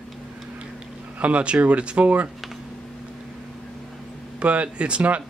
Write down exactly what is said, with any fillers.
I'm not sure what it's for, but it's not